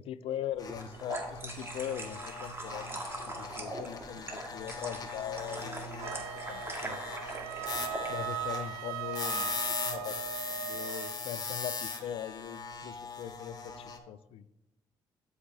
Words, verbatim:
tipo de vergüenza, ese tipo de vergüenza controlar vas a estar incómodo, en la pista de baile, incluso puede ser hasta chistoso y